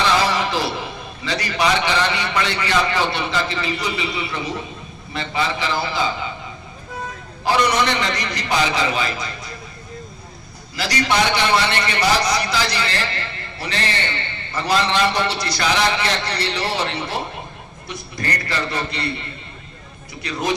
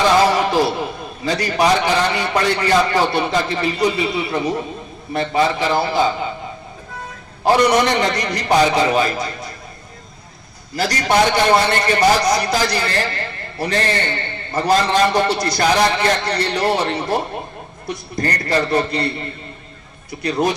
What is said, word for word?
रहा हूं तो नदी पार करानी पड़ेगी आपको। तो उनका कि बिल्कुल बिल्कुल प्रभु मैं पार कराऊंगा। और उन्होंने नदी भी पार करवाई थी। नदी पार करवाने के बाद सीता जी ने उन्हें भगवान राम को कुछ इशारा किया कि ये लो और इनको कुछ भेंट कर दो, कि चूंकि रोज